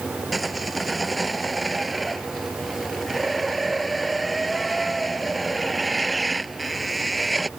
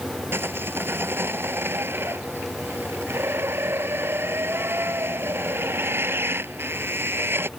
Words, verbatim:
(no speech)